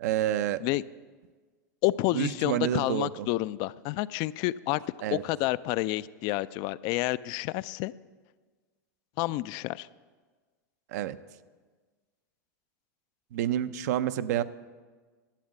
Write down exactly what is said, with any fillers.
Ee, Ve o pozisyonda kalmak doğru. zorunda. Aha, çünkü artık evet. o kadar paraya ihtiyacı var. Eğer düşerse tam düşer. Evet. Benim şu an mesela beyaz